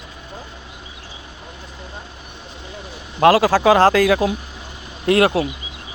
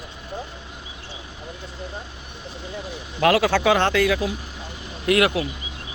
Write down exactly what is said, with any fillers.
ভালো করে থাকতে হবে হাত এইরকম এইরকম